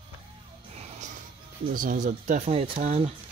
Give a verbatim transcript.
This one's a, definitely a ten.